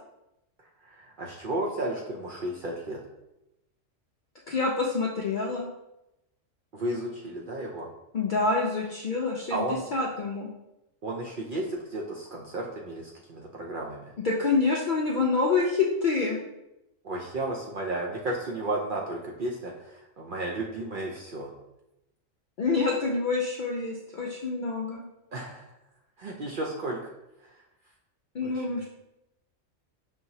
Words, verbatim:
А с чего вы взяли, что ему шестьдесят лет? Так я посмотрела. Вы изучили, да, его? Да, изучила. шестьдесят а он, ему. Он еще ездит где-то с концертами или с какими-то программами? Да, конечно, у него новые хиты. Ой, я вас умоляю. Мне кажется, у него одна только песня «Моя любимая» и все. Нет, у него еще есть очень много. Еще сколько? Ну,